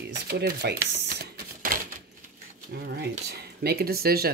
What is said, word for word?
Good advice. All right, make a decision.